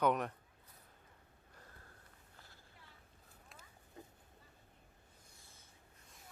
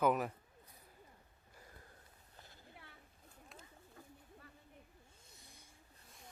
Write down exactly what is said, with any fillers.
không này.